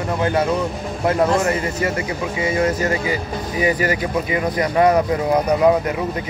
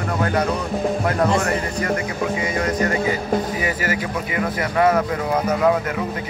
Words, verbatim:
Una bailadora, bailadora y decían de que porque yo decía de que, y decía de que porque yo no hacía nada, pero hasta hablaban de rugby, de que